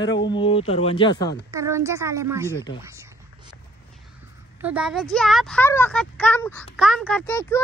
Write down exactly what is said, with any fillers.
मेरा उम्र तिरवंजा साल तिरवंजा साल है माशाल्लाह। तो दादाजी आप हर वक्त काम काम करते क्यों